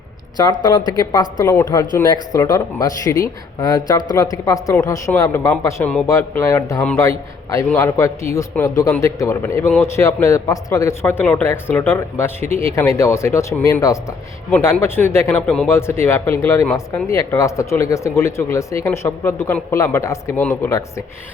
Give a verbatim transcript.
চারতলা থেকে পাঁচতলা ওঠার জন্য এক্সেলেটর বা সিঁড়ি। চারতলা থেকে পাঁচতলা ওঠার সময় আপনি বাম পাশে মোবাইল প্ল্যানার, ধামরাই এবং আরও কয়েকটি ইউজ প্ল্যানার দোকান দেখতে পারবেন। এবং হচ্ছে আপনার পাঁচতলা থেকে ছয়তলা ওঠার এক্সেলেটর বা সিঁড়ি এখানেই দেওয়া আছে। এটা হচ্ছে মেন রাস্তা। এবং ডান পাশে যদি দেখেন আপনি মোবাইল সিটি, অ্যাপেল গ্যালারি মাঝখান দিয়ে একটা রাস্তা চলে গেছে, গলি চলে গেছে। এখানে সবগুলো দোকান খোলা, বাট আজকে বন্ধ করে রাখছে।